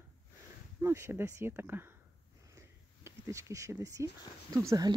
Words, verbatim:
Ну, ще десь є така. Квіточки ще десь є. Тут взагалі